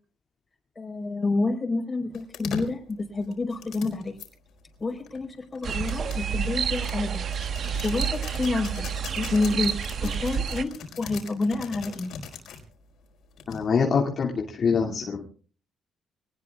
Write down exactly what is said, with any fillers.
آآ واحد مثلًا بشركة كبيرة بس هيبقى في ضغط جامد عليك، وواحد تاني في شركة صغيرة مش هتبان فيها حاجة، وواحد freelancer من البيت، تختار إيه وهيبقى بناءً على إيه؟ أنا ميال أكتر للفريلانسر.